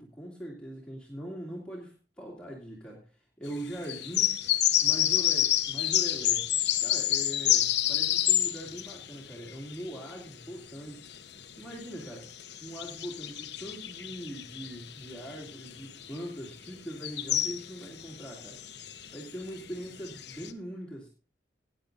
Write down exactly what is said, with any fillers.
Com certeza que a gente não, não pode faltar de, cara. É o Jardim Majorelé. Majorelé. Cara, é, parece ser um lugar bem bacana, cara. É um oásis botânico. Imagina, cara, um oásis botânico, tanto de, de, de árvores, de plantas típicas da região que a gente não vai encontrar, cara. Vai ser uma experiência bem única.